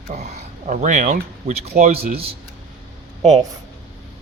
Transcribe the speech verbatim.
around, which closes off